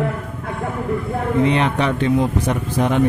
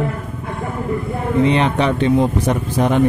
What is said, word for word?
Ini agak demo besar-besaran.